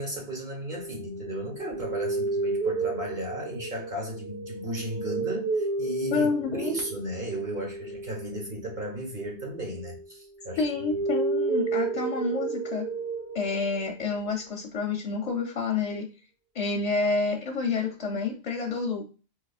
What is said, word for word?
essa coisa na minha vida, entendeu? Eu não quero trabalhar simplesmente por trabalhar, encher a casa de, de bugiganga e viver por Uhum. isso, né? Eu, eu acho que a gente- que a vida é feita para viver também, né? Eu acho Sim, que tem até uma música, é, eu acho que você provavelmente nunca ouviu falar nele. Ele é evangélico também, Pregador Lu.